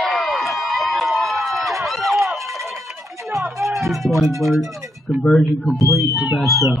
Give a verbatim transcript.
Two-point conversion complete for Bastrop.